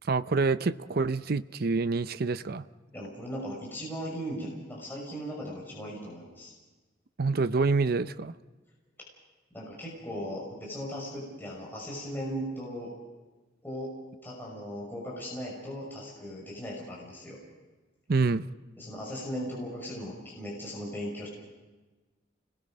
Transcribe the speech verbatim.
あ、これ結構効率いいっていう認識ですか？いや、もうこれなんか一番いいんじゃ、なんか最近の中でも一番いいと思います。本当にどういう意味でですか？なんか結構別のタスクってあの、アセスメントをた、あの、合格しないとタスクできないとかあるんですよ。うん。でそのアセスメント合格するのもめっちゃその勉強